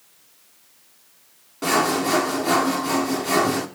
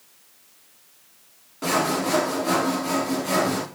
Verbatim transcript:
(no speech)